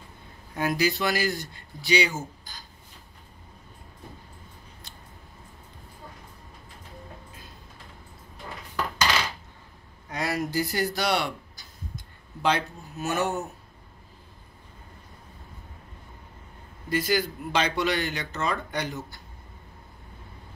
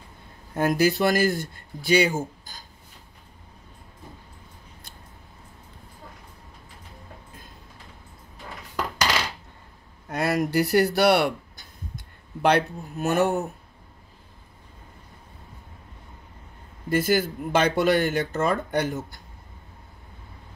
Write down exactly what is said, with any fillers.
and this one is J hook. And this is the bi mono this is bipolar electrode L hook.